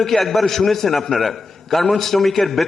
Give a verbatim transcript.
কি একবার শুনেছেন আপনারা গার্মেন্টস শ্রমিকের